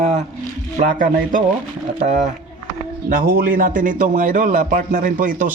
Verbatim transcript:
uh, plaka na ito, oh. At uh, nahuli natin ito mga idol. Uh, park na rin po ito